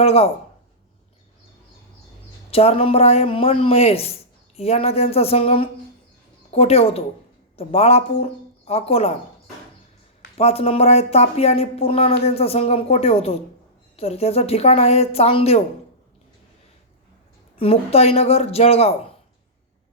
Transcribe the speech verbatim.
जळगाव. चार नंबर आहे मन महेश या नद्यांचा संगम कोठे होतो? तर बाळापूर, अकोला. पाच नंबर आहे तापी आणि पूर्णा नद्यांचा संगम कोठे होतो? तर त्याचं ठिकाण आहे चांगदेव, मुक्ताईनगर, जळगाव.